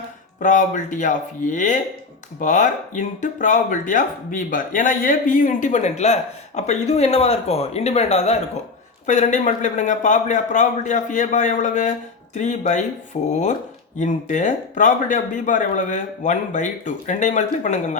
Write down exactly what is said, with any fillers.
Probability of A bar into probability of B bar. ஏன்னா ஏ பியும் இண்டிபெண்டன்ட்ல, அப்போ இதுவும் என்னவா தான் இருக்கும், இண்டிபெண்டாக தான் இருக்கும். இப்போ இது ரெண்டையும் மல்டிப்ளை பண்ணுங்க. ப்ராபபிலிட்டி ப்ராபபிலிட்டி ஆஃப் ஏ பார் எவ்வளவு, three by four into probability of B bar எவ்வளவு, ஒன் பை டூ. ரெண்டையும் மல்டிப்ளை பண்ணுங்க.